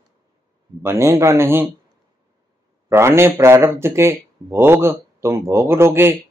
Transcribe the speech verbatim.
बनेगा नहीं। पुराने प्रारब्ध के भोग तुम भोग लोगे,